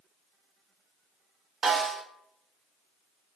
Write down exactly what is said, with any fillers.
(no speech)